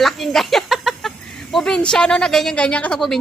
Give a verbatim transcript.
Laking gaya. Probinsya, no, na ganyan-ganyan ka sa probinsya.